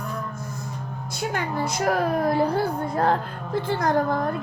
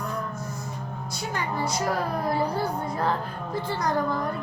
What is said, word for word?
Çimenle şöyle hızlıca bütün arabaları